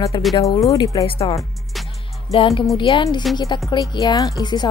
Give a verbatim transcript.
terlebih dahulu di Play Store. Dan kemudian di sini kita klik yang isi